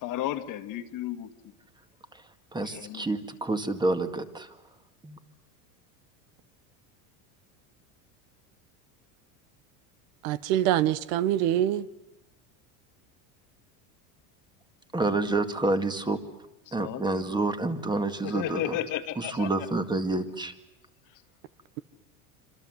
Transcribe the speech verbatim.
فرار کرد، یکی رو گفتیم. پس کیرت کس دالگت. آتیل دانشگاه میری؟ آره جات خالی. صبح ام... زور امتحان چیز رو دادم، اصول فقه یک.